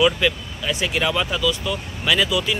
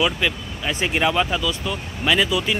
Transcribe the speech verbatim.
Road पे ऐसे गिरा हुआ था दोस्तों। मैंने दो तीन